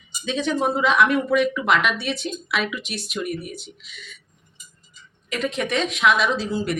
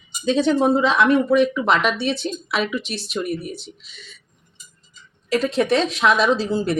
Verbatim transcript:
দেখেছেন বন্ধুরা, আমি উপরে একটু বাটার দিয়েছি আর একটু চিজ ছড়িয়ে দিয়েছি। এটা খেতে স্বাদ আরও দ্বিগুণ বেড়ে